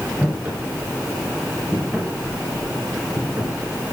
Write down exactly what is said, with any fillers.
(no speech)